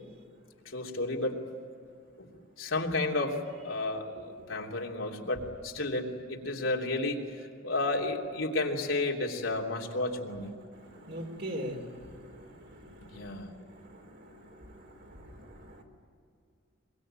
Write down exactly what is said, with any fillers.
True story, but some kind of uh, pampering also, but still it, it is a really uh, y- you can say it is a must watch movie. Okay. Yeah.